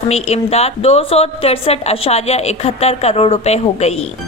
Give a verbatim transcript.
में इमदाद दो सौ तिरसठ अशारिया इकहत्तर करोड़ रुपए हो गई।